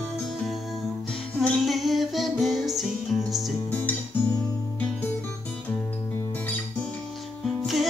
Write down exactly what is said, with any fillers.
The living is easy.